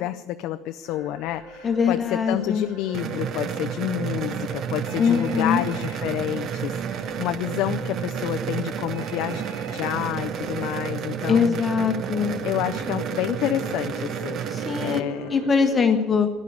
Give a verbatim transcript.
universo daquela pessoa, né. É Pode ser tanto de verdade. livro, pode ser de música, pode ser de Uhum. lugares diferentes, uma visão que a pessoa tem de como viajar e tudo mais, então Exato. eu acho que é um bem interessante, assim. Sim. Eh E, por exemplo